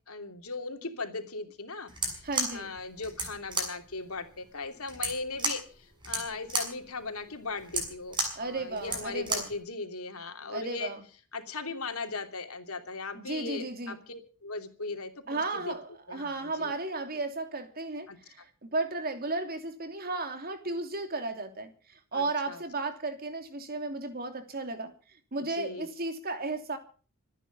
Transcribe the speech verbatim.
अ, जो उनकी पद्धति थी ना हाँ जी। अ, जो खाना बना के बाँटने का ऐसा मैंने भी अ, ऐसा मीठा बना के बाँट देती हूँ। अरे अ, ये वाह! हमारे अरे घर वाह! के जी, जी, हाँ और अरे ये वाह! अच्छा भी माना जाता है अ, जाता है। आप जी, जी, भी जी, जी। आपके पूर्वज कोई रहे तो पूछ के हाँ, ह देखिए। हाँ, हाँ, जी। हमारे यहाँ भी ऐसा करते हैं, अच्छा। बट रेगुलर बेसिस पे नहीं हाँ, हाँ, ट्यूसडे करा जाता है और अच्छा, आपसे अच्छा। बात करके ना इस विषय में मुझे बहुत अच्छा लगा। मुझे जी। इस चीज़ का एहसा